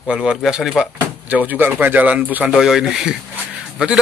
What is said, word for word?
Wah, luar biasa nih Pak. Jauh juga rupanya jalan Pusandoyo ini. Berarti